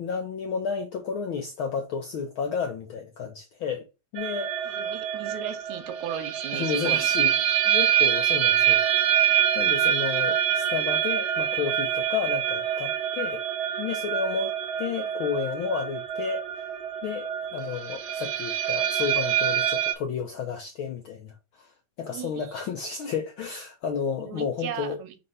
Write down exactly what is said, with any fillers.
何にもないところにスタバとスーパーがあるみたいな感じで、で、み珍しいところですね。珍しい。で、こう、そうなんですよ。なんで、その、スタバで、まあ、コーヒーとかなんか買って、で、それを持って公園を歩いて、で、あの、さっき言った双眼鏡でちょっと鳥を探してみたいな、なんかそんな感じで、あの、めっもうち本ゃ、当、め